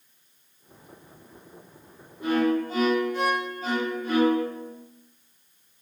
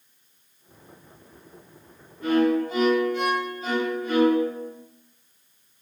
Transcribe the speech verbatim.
(no speech)